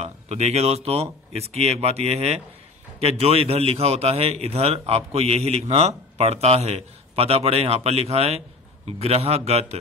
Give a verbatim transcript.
तो देखिए दोस्तों, इसकी एक बात यह है कि जो इधर लिखा होता है इधर आपको यही लिखना पड़ता है। पता पड़े यहाँ पर लिखा है ग्रहगत,